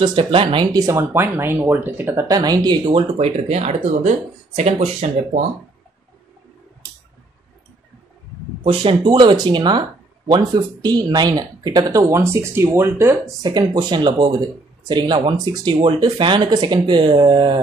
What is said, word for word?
ஸ்டெப்ல ninety seven point nine volt கிட்டத்தட்ட ninety eight volt போயிட்டு இருக்கு. அடுத்தது வந்து செகண்ட் பொசிஷன் வைப்போம். பொசிஷன் டூல வச்சிங்கன்னா ஒன் ஃபிஃப்டி நைன் கிட்டத்தட்ட ஒன் சிக்ஸ்டி வோல்ட் செகண்ட் பொசிஷன்ல போகுது. சரிங்களா, ஒன் சிக்ஸ்டி வோல்ட் ஃபேனுக்கு செகண்ட்